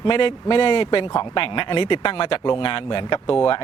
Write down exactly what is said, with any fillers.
ไม่ได้ไม่ได้เป็นของแต่งนะอันนี้ติดตั้งมาจากโรงงานเหมือนกับตัว